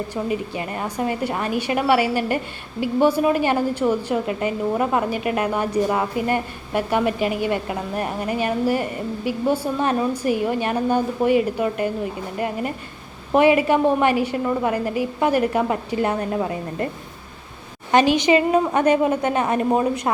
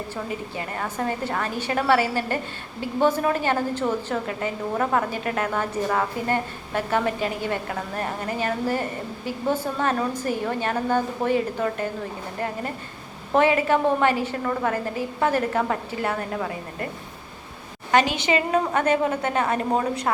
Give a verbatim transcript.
വെച്ചുകൊണ്ടിരിക്കുകയാണ്. ആ സമയത്ത് അനീഷേട്ടൻ പറയുന്നുണ്ട്, ബിഗ് ബോസിനോട് ഞാനൊന്ന് ചോദിച്ചു നോക്കട്ടെ, നൂറ പറഞ്ഞിട്ടുണ്ടായിരുന്നു ആ ജിറാഫിനെ വെക്കാൻ പറ്റുകയാണെങ്കിൽ വെക്കണമെന്ന്. അങ്ങനെ ഞാനൊന്ന് ബിഗ് ബോസ് ഒന്ന് അനൗൺസ് ചെയ്യുമോ, ഞാനൊന്ന് അത് പോയി എടുത്തോട്ടെ എന്ന് ചോദിക്കുന്നുണ്ട്. അങ്ങനെ പോയി എടുക്കാൻ പോകുമ്പോൾ അനീഷേട്ടനോട് പറയുന്നുണ്ട് ഇപ്പം അതെടുക്കാൻ പറ്റില്ല എന്ന് തന്നെ പറയുന്നുണ്ട്. അനീഷേട്ടനും അതേപോലെ തന്നെ അനുമോളും